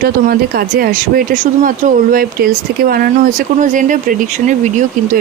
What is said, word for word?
তোমাদের কাজে আসবে। এটা শুধুমাত্র ওল্ড ওয়াইফ টেলস থেকে বানানো হয়েছে, কোনো জেন্ডার প্রেডিকশনের ভিডিও কিন্তু